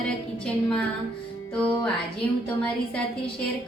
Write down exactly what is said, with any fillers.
કિચનમાં. તો આજે હું તમારી સાથે શેર